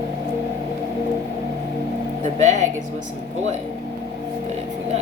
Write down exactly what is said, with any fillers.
The bag is what's important. But if we got